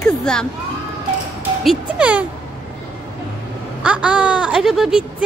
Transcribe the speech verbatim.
Kızım. Bitti mi? Aa, araba bitti.